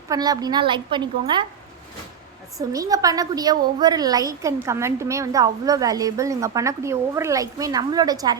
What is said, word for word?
பண்ணல அப்படின்னா லைக் பண்ணிக்கோங்க. ஸோ நீங்கள் பண்ணக்கூடிய ஒவ்வொரு லைக் அண்ட் கமெண்ட்டுமே வந்து அவ்வளோ வேல்யூபிள். நீங்கள் பண்ணக்கூடிய ஒவ்வொரு லைக்குமே நம்மளோட சேரிட்டி